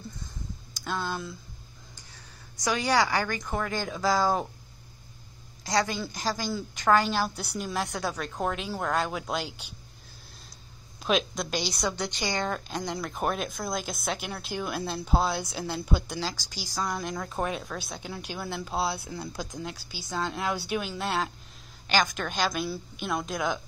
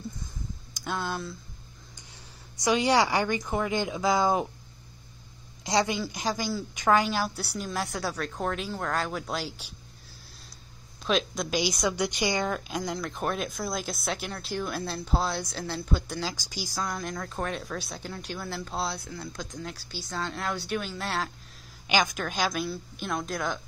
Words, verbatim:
Um, so yeah, I recorded about having, having, trying out this new method of recording where I would like put the base of the chair and then record it for like a second or two and then pause and then put the next piece on and record it for a second or two and then pause and then put the next piece on. And I was doing that after having, you know, did a,